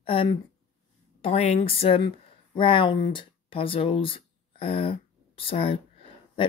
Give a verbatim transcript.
um, buying some round puzzles. Uh, so